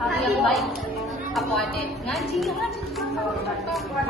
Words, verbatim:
Yang baik, apa adik? Ngaji, ngaji.